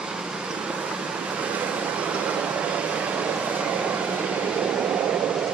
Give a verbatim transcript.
(no speech)